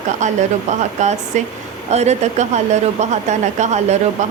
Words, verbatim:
Kahalaro baha kase. Arada kahalaro bahatana kahalaro baha.